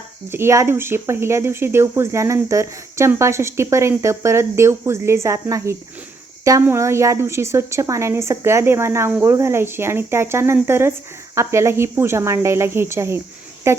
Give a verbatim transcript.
या दिवशी पहिल्या दिवशी देव पूजल्यानंतर चंपाषष्ठीपर्यंत परत देव पूजले जात नाहीत. त्यामुळं या दिवशी स्वच्छ पाण्याने सगळ्या देवांना आंघोळ घालायची आणि त्याच्यानंतरच आपल्याला ही पूजा मांडायला घ्यायची आहे. त्याच्या